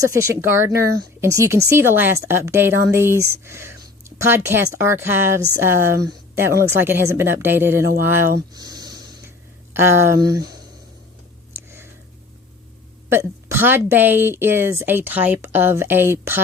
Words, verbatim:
Efficient Gardener, and so you can see the last update on these. Podcast archives, um, that one looks like it hasn't been updated in a while. Um, but Podbay is a type of a pod